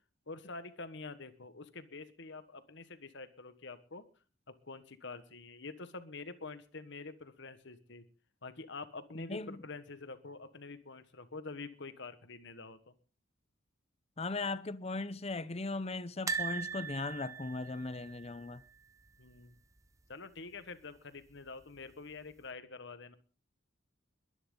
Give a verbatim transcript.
और सारी कमियां देखो, उसके बेस पे ही आप अपने से डिसाइड करो कि आपको अब कौन सी कार चाहिए। ये तो सब मेरे पॉइंट्स थे, मेरे प्रेफरेंसेस थे। बाकी आप अपने भी नहीं। प्रेफरेंसेस रखो, अपने भी पॉइंट्स रखो, तभी कोई कार खरीदने जाओ तो। हाँ, मैं आपके पॉइंट से एग्री हूँ, मैं इन सब पॉइंट्स को ध्यान रखूंगा जब मैं लेने जाऊंगा। हम्म। चलो ठीक है, फिर जब खरीदने जाओ तो मेरे को भी यार एक राइड करवा देना।